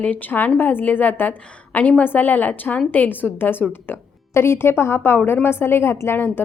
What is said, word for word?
छान भाजले जातात आणि मसाल्याला छान तेलसुद्धा सुटतं। तर इथे पहा पावडर मसाले घातल्यानंतर